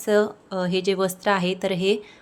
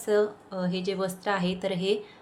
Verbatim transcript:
हे जे वस्त्र आहे तर हे